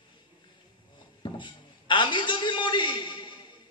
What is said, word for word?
আমি যদি মরি